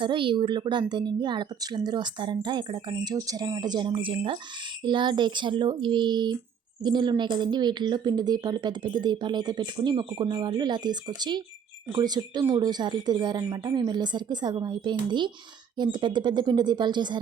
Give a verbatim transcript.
వస్తారో ఈ ఊర్లో కూడా అంతేనండి, ఆడపడుచులందరూ వస్తారంట, ఎక్కడెక్కడ నుంచో వచ్చారనమాట జనం. నిజంగా ఇలా డేక్షాల్లో ఇవి గిన్నెలు ఉన్నాయి కదండి, వీటిల్లో పిండి దీపాలు పెద్ద పెద్ద దీపాలు అయితే పెట్టుకుని మొక్కుకున్న వాళ్ళు ఇలా తీసుకొచ్చి గుడి చుట్టూ మూడు సార్లు తిరిగారనమాట. మేము వెళ్ళేసరికి సగం అయిపోయింది. ఎంత పెద్ద పెద్ద పిండి దీపాలు చేశారు.